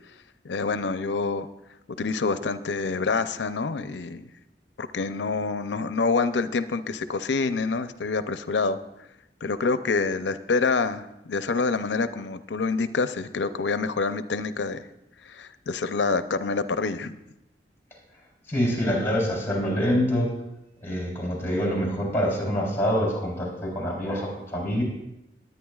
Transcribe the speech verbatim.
Eh, bueno, yo utilizo bastante brasa, ¿no? Y porque no, no, no aguanto el tiempo en que se cocine, ¿no? Estoy apresurado. Pero creo que la espera de hacerlo de la manera como tú lo indicas, eh, creo que voy a mejorar mi técnica de, de hacer la carne a la parrilla. Sí, sí, la clave es hacerlo lento. Eh, como te digo, lo mejor para hacer un asado es juntarte con amigos o con familia